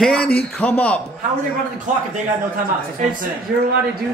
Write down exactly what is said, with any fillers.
Can he come up? How are they running the clock if they got no timeouts? That's what I'm saying. You're allowed to do